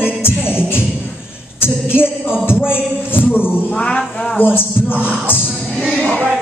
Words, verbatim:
it take to get a breakthrough was blocked.